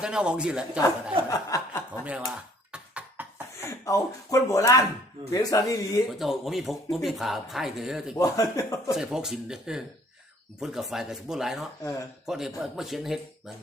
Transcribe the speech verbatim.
ท่านเอาของสิแหละเจ้าก็ได้ของแม่ว่าเอาคนโบราณเป็นซานี่ลีเจ้าผมมีพกผมมีผ่าไพ่เด้อใส่พกสินเด้อพุ่นกับไฟกับสมบูรณ์หลายเนาะเพราะเดี๋ยวมาเขียนเฮ็ด